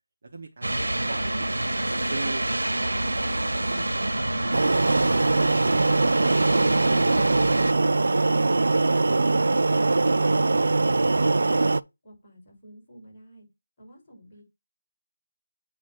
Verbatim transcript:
แล้วก็มีการปล่อยพวกปู กว่าป่าจะฟื้นฟูมาได้ แต่ว่า สอง ปี